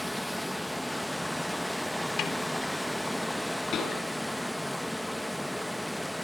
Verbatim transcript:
(no speech)